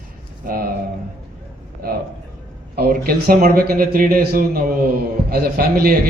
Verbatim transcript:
ಅವ್ರು ಕೆಲಸ ಮಾಡ್ಬೇಕಂದ್ರೆ ತ್ರೀ ಡೇಸು ನಾವು ಆಸ್ ಎ ಫ್ಯಾಮಿಲಿಯಾಗಿ